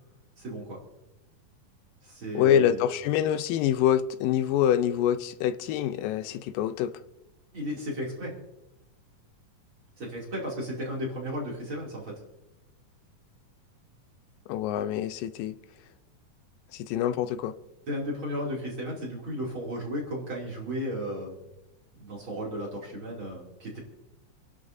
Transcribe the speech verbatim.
C'est bon, quoi. C'est, Ouais, la heu Torche Humaine aussi niveau act niveau, heu, niveau act acting, heu, c'était pas au top. Il est c'est fait exprès. C'est fait exprès parce que c'était un des premiers rôles de Chris Evans, en fait. Ouais, mais c'était c'était n'importe quoi. C'est un des premiers rôles de Chris Evans et du coup, ils le font rejouer comme quand il jouait, heu, dans son rôle de la Torche Humaine, heu, qui était